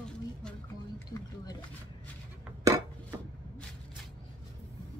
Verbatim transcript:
we are going to glue it up.